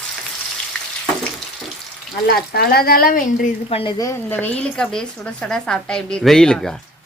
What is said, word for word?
நல்லா தலை தலை வென்று இது பண்ணுது. இந்த வெயிலுக்கு அப்படியே சுட சுட சாப்பிட்டா எப்படி இருக்கு? வெயிலுக்கா?